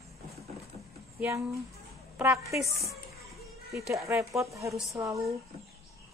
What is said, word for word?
yang praktis, tidak repot harus selalu